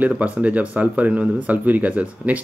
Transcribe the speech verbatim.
the percentage of sulfur in sulfuric acid. Next